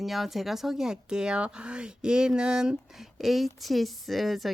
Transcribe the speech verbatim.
제가 소개할게요. 얘는 에이치에스